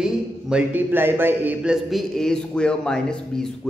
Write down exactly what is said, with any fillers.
b multiply by a plus b, a square minus b square.